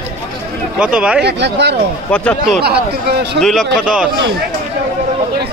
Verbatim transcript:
কত ভাই? পঁচাত্তর, দুই লক্ষ দশ।